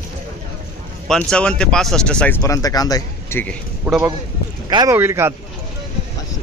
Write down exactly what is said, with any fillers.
पंचावन्न ते पासष्ट साईज पर्यंत कांदा आहे. ठीक आहे, पुढं बघू काय भाव गेली खात.